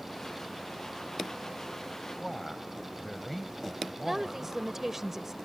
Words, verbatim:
Wow, really? None of these limitations exist.